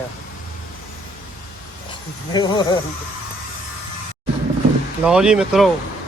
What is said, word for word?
ਲਓ ਜੀ ਮਿੱਤਰੋ